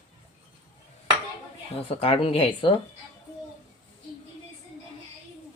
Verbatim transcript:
असं काढून घ्यायचं.